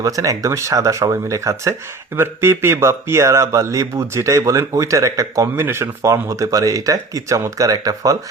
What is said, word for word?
পাচ্ছেন একদমই সাদা, সবাই মিলে খাচ্ছে। এবার পেঁপে বা পেয়ারা বা লেবু যেটাই বলেন ওইটার একটা কম্বিনেশন ফর্ম হতে পারে এটা। কি চমৎকার একটা ফল।